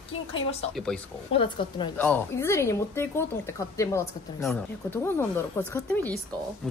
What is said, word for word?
近買いました。やっぱいいっすか？まだ使ってないです。ディズニーに持っていこうと思って買ってまだ使ってないです。なるほど。え、これどうなんだろう。これ使ってみていいですか？も